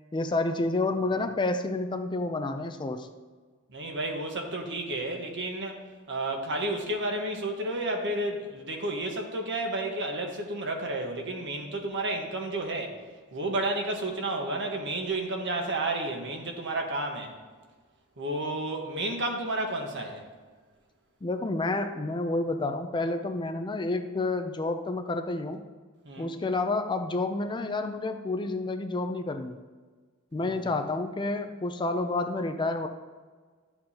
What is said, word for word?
ये सारी चीजें, और मुझे ना पैसिव इनकम के वो बनाने हैं सोर्स। नहीं भाई वो सब तो ठीक है, लेकिन आ, खाली उसके बारे में ही सोच रहे हो या फिर देखो ये सब तो क्या है भाई कि अलग से तुम रख रहे हो, लेकिन मेन तो तुम्हारा इनकम जो है वो बढ़ाने का सोचना होगा ना, कि मेन जो इनकम जहाँ से आ रही है, मेन जो तुम्हारा काम है, वो मेन काम तुम्हारा कौन सा है? देखो मैं मैं वही बता रहा हूँ, पहले तो मैंने ना एक जॉब तो मैं करता ही हूँ, उसके अलावा अब जॉब में ना यार मुझे पूरी जिंदगी जॉब नहीं करनी। मैं ये चाहता हूँ कि कुछ सालों बाद मैं रिटायर हो